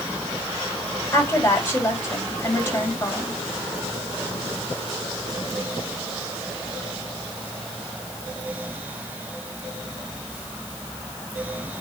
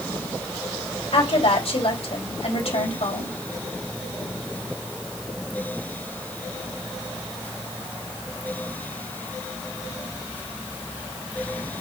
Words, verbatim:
After that, she left him and returned home.